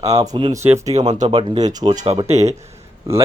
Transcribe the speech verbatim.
ఆ పుంజుని సేఫ్టీగా మనతో పాటు ఇంటికి తెచ్చుకోవచ్చు. కాబట్టి